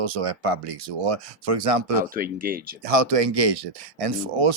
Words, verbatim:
also a public zoo, or for example how to engage it how to engage it and mm-hmm. for also